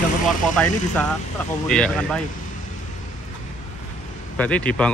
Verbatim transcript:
jalur luar kota ini bisa terakomodir iya, dengan iya. baik. Berarti dibangun